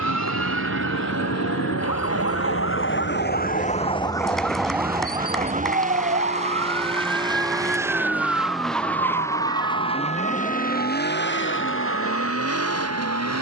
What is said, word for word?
(no speech)